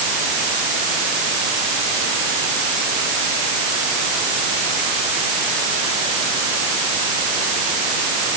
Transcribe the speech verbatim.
(no speech)